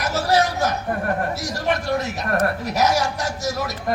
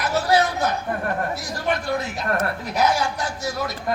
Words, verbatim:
ಈಗ ನಿಮ್ಗೆ ಹೇಗೆ ಅರ್ಥ ಆಗ್ತದೆ ನೋಡಿ.